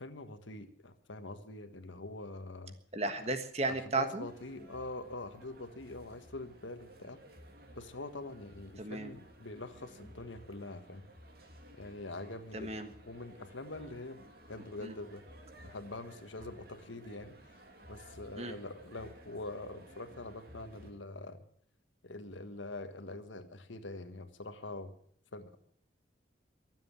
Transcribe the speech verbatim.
فيلم بطيء، فاهم قصدي؟ يعني اللي هو الاحداث يعني احداث بتاعته. بطيئة، اه احداث بطيئة وعايز طولة بال وبتاع. بس هو طبعا يعني تمام. فيلم بيلخص الدنيا كلها، فاهم؟ يعني عجبني جدا، تمام. ومن الافلام بقى اللي هي بجد بجد مم. بت- بحبها، بس مش عايز ابقى تقليدي يعني. بس آه، مم. لو لو اتفرجت على باتمان ال ال ال الاجزاء الاخيرة، يعني بصراحة فيلم